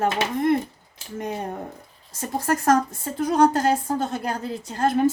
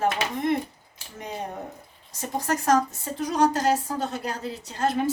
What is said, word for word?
d'avoir vu, mais euh, c'est pour ça que c'est toujours intéressant de regarder les tirages, même